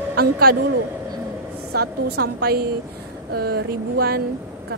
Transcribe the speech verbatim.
angka dulu, satu sampai uh, ribuan